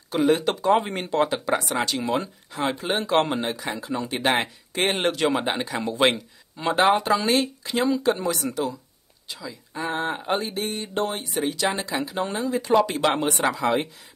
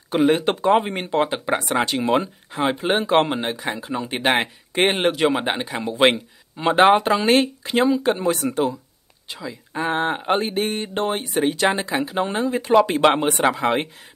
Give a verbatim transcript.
còn lứa tốp có vi min po tật bạ sra trình món hỏi phượng có mình ở khang khong tiệt đài kế lược do mà đạn được hàng một vinh mà đo trong ní nhóm cận môi sừng tu trời à led đôi sri cha nước khang khong nắng viết lo bị bạ mơ sạp hỏi